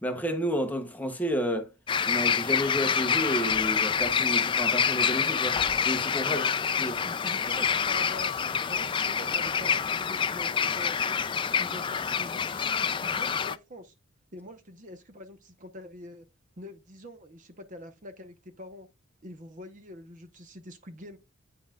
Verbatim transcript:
Mais après, nous, en tant que Français, euh, on a j'ai jamais joué à ces jeux et genre, personne n'y- enfin, personne les connaissait, tu vois. C'est aussi pour ça que. France. Et moi, je te dis, est-ce que par exemple, si quand tu avais neuf dix ans, et je sais pas, tu es à la Fnac avec tes parents, et vous voyez euh, le jeu de société Squid Game,